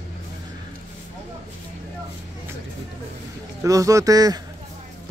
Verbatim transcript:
ਤੇ ਦੋਸਤੋ ਇੱਥੇ